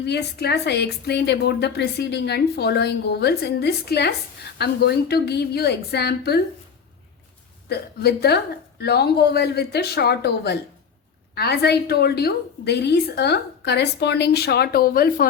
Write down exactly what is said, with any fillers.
Previous class I explained about the preceding and following vowels. In this class I am going to give you example the, with the long vowel with the short vowel. As I told you, there is a corresponding short vowel for